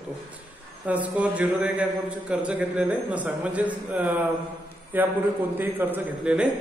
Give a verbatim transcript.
score zero दे काय कर्ज घेतलेले नसावे, म्हणजे यापूर्वी कोणतेही कर्ज घेतलेले